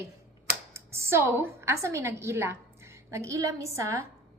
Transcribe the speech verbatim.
So, asa mi nag-ila? Nag-ila mi sa